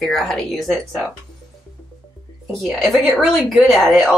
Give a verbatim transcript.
figure out how to use it. So yeah, if I get really good at it, I'll